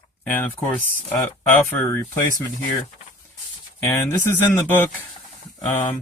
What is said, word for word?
And of course, uh, I offer a replacement here. And this is in the book. Um,